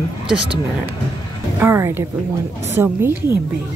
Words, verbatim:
Just a minute. Alright everyone, so medium bait